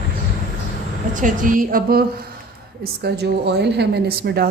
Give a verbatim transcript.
अच्छा जी, अब इसका जो ऑयल है मैंने इसमें डाल